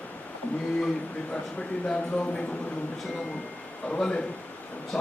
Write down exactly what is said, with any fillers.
మీ ఖర్చు పెట్టిన దాంట్లో మీకు కొంచెం పర్వాలేదు.